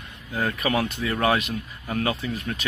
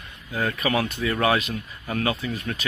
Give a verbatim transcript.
uh, come onto the horizon and nothing's materialized.